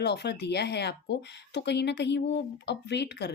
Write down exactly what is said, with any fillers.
offer दिया है आपको, तो कहीं ना कहीं वो अब वेट कर